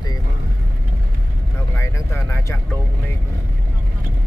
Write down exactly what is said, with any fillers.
tiền nó ngày nắng ta na chặt đồn này